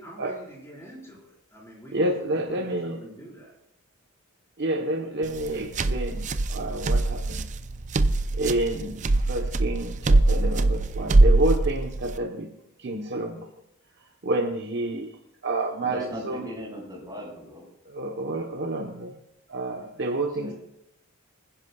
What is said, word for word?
I'm ready to get into it. I mean, we Yes, can let, let finish up me and do that. yeah let me let me explain uh, what happened in First Kings chapter eleven verse one. The whole thing started with King Solomon when he uh, That's married not the so. beginning of the Bible, bro. Uh, hold, hold on, bro. Uh, the whole thing